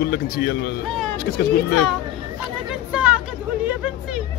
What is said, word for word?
نقول لك انت اش كتقول لك؟ انا بنتها كتقول لي بنتي